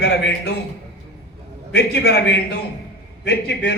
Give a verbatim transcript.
பெற வேண்டும், வெற்றி பெற வேண்டும், வெற்றி பெறும்.